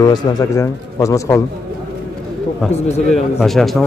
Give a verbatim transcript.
Sizlar sakkiz yarim ozmoz qoldim. to'qqiz biza beramiz. Yaxshi, yaxshi.